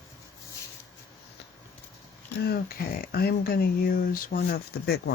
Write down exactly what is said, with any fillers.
Okay, I'm going to use one of the big ones.